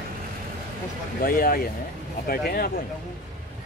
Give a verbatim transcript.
भाई आ गए हैं, अब बैठे हैं आप वहीं।